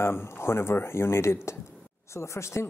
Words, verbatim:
um, whenever you need it. So the first thing